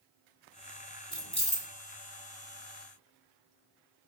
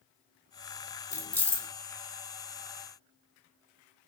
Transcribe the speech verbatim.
(no speech)